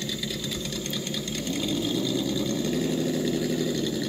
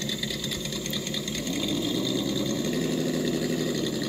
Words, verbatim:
(no speech)